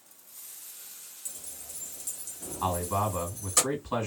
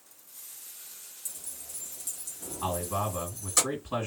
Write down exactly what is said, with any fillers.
Ali Baba, with great pleasure.